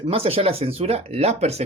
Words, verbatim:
Más allá de la censura, las persecuciones